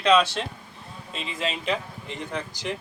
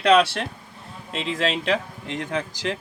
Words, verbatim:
এটা আসে এই ডিজাইনটা এই যে থাকছে